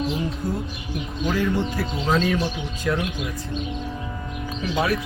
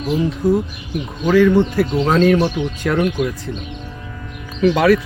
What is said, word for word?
বন্ধু ঘোরের মধ্যে গোঙানির মতো উচ্চারণ করেছিল। বাড়ি